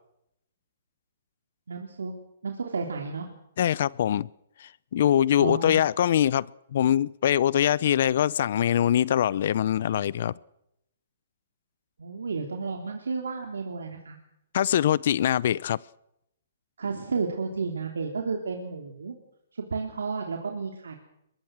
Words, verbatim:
น้ำซุปน้ำซุปใสๆเนาะใช่ครับผมอยู่อยู่อ๋อโอโตยะก็มีครับผมไปโอโตยะทีไรก็สั่งเมนูนี้ตลอดเลยมันอร่อยดีครับอุ้ยเดี๋ยวต้องลองมันชื่อว่าเมนูอะไรนะคะคัตสึโทจินาเบะครับคัตสึโทจินาเบะก็คือเป็นหมูชุบแป้งทอดแล้วก็มีไข่